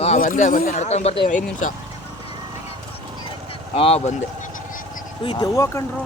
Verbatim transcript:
ಹಾಂ ಬಂದೆ ಬಂದೆ ನಡ್ಕೊಂಡು ಬರ್ತೇವೆ ಐದು ನಿಮಿಷ ಹಾಂ ಬಂದೆ ದೆವ್ವ ಕಂಡ್ರು